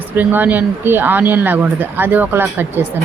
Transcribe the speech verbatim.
Spring ఆనియన్కి onion లాగా ఉంటుంది, అది ఒకలా కట్ చేస్తాను.